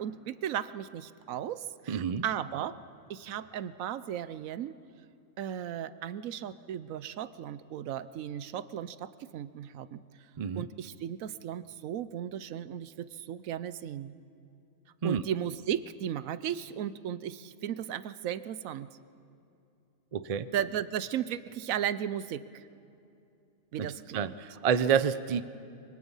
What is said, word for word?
und bitte lach mich nicht aus, Mhm. aber ich habe ein paar Serien, äh, angeschaut über Schottland oder die in Schottland stattgefunden haben. Und Mhm. ich finde das Land so wunderschön und ich würde es so gerne sehen. Und die Hm. Musik, die mag ich und und ich finde das einfach sehr interessant. Da Okay. da da stimmt wirklich allein die Musik, wie das Interessant. klingt. Also, das ist die